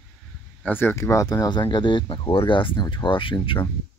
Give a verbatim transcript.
Ezért kiváltani az engedélyt, meg horgászni, hogy hal sincsen.